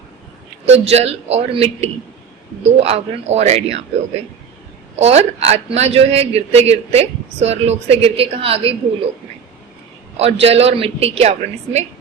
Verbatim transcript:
तो जल और मिट्टी दो आवरण और ऐड यहाँ पे हो गए, और आत्मा जो है गिरते गिरते स्वर्लोक से गिर के कहाँ आ गई, भूलोक में, और जल और मिट्टी के आवरण इसमें